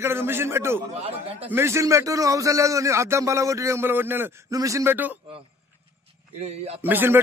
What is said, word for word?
ఇక్కడ మిషన్ పెట్టు మిషన్ పెట్టు నువ్వు అవసరం లేదు అద్దం బల కొట్టి బల కొట్టినాను నువ్వు మిషన్ పెట్టు మిషన్ పెట్టు